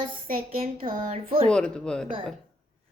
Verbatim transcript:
second third fourth fourth बरं बरं